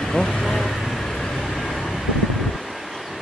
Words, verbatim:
Oh.